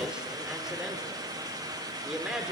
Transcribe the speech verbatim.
Accidental. The imaginary